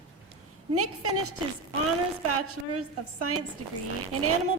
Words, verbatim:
Nick finished his Honors Bachelor's of Science degree in Animal